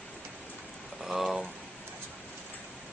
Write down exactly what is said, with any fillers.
Um,